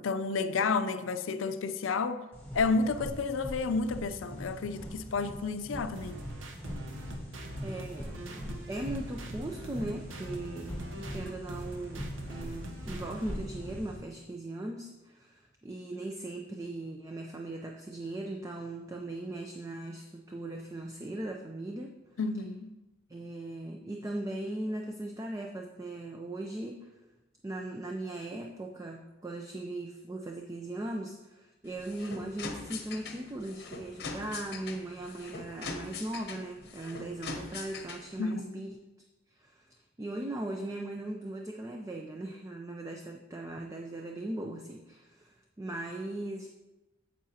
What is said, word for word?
tão legal, né, que vai ser tão especial, é muita coisa para resolver, é muita pressão. Eu acredito que isso pode influenciar também. É, é muito custo, né, que, que ainda não é, envolve muito dinheiro, uma festa de quinze anos, e nem sempre a minha família está com esse dinheiro, então também mexe na estrutura financeira da família. Uhum. É, e também na questão de tarefas, né, hoje, na, na minha época, quando eu tive, fui fazer quinze anos, eu e minha irmã, a gente se intrometia em tudo, a gente queria ajudar, minha mãe, a mãe era mais nova, né, era dez anos atrás, então ela tinha mais espírito. E hoje não, hoje minha mãe, não, não vou dizer que ela é velha, né, ela, na verdade tá, tá, a idade dela é bem boa, assim, mas